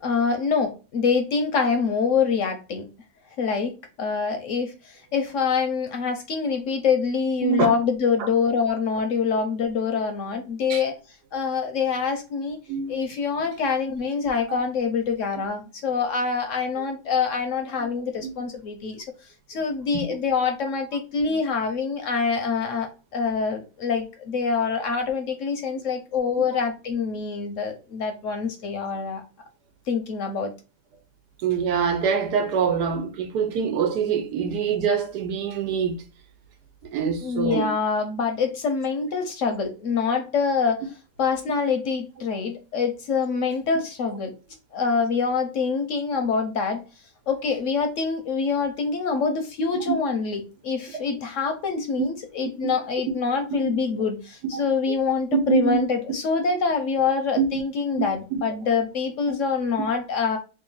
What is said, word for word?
Uh, no, they think I am overreacting. Like, uh, if if I'm asking repeatedly, you locked the door or not, you locked the door or not, they uh, they ask me if you are carrying means I can't able to carry. So I I not uh, I not having the responsibility. So so the they automatically having I uh, uh, uh, like they are automatically sense like overacting me the that once they are. Uh, thinking about. Yeah, that's the problem. People think O C D is just being neat, and so Yeah, but it's a mental struggle, not a personality trait. It's a mental struggle. Uh, we are thinking about that. Okay, we are think we are thinking about the future only. If it happens, means it not it not will be good. So we want to prevent it. So that uh, we are thinking that, but the peoples are not. Uh,